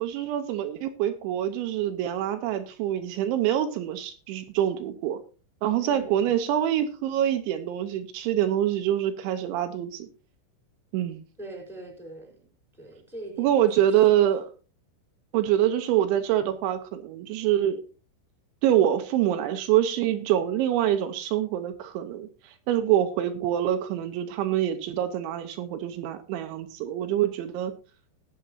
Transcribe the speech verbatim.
我是说怎么一回国就是连拉带吐，以前都没有怎么就是中毒过，然后在国内稍微喝一点东西，吃一点东西就是开始拉肚子。嗯，对对对对，这一点不过我觉得，我觉得就是我在这儿的话，可能就是对我父母来说是一种另外一种生活的可能。但如果我回国了，可能就他们也知道在哪里生活就是那那样子了，我就会觉得